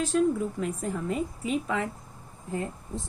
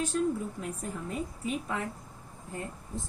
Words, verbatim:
group में से हमें क्लिप आर्ट है उस